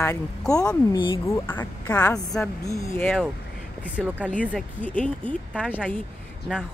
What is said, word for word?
Comigo a Casa Biel, que se localiza aqui em Itajaí, na